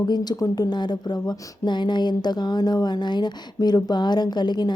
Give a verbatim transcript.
ముగించుకుంటున్నారు ప్రభా. నాయన ఎంతగానో నాయన మీరు భారం కలిగిన